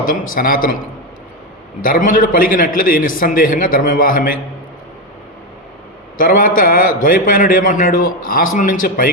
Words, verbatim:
మతం సనాతనం. ధర్మజుడు పలికినట్లది నిస్సందేహంగా ధర్మ వివాహమే. తర్వాత ద్వైపాయనుడు ఏమంటున్నాడు? ఆసనం నుంచి పై